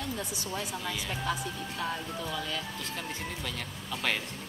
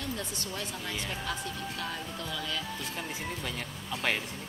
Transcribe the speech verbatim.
nggak sesuai sama ekspektasi kita gitu loh ya. Terus kan di sini banyak apa ya, di sini